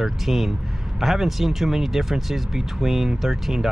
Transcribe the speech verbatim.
thirteen. I haven't seen too many differences between thirteen